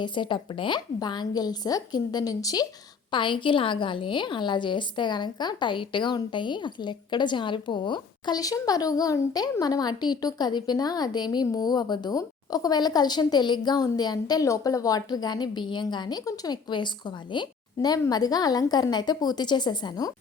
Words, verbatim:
వేసేటప్పుడే bangles కింద నుంచి పైకి లాగాలి. అలా చేస్తే కనుక టైట్గా ఉంటాయి, అసలు ఎక్కడ జారిపోవు. కలుషం బరువుగా ఉంటే మనం అటు ఇటు కదిపినా అదేమీ మూవ్ అవ్వదు. ఒకవేళ కలుషం తేలిగ్గా ఉంది అంటే లోపల వాటర్ కానీ బియ్యం కానీ కొంచెం ఎక్కువ వేసుకోవాలి. నెమ్మదిగా అలంకరణ అయితే పూర్తి చేసేసాను.